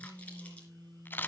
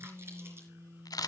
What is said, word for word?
(no speech)